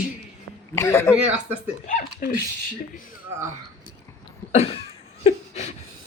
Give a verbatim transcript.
ভেঙে আস্তে আস্তে